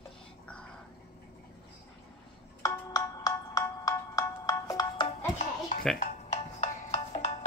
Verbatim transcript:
Okay. Okay.